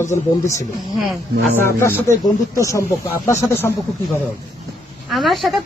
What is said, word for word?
একজন বন্ধু ছিল। আচ্ছা, আপনার সাথে বন্ধুত্ব সম্পর্ক, আপনার সাথে সম্পর্ক কিভাবে হবে? আমার সাথে